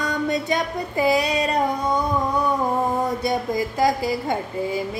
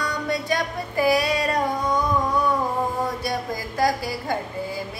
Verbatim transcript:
नाम जपते रहो जब तक घट में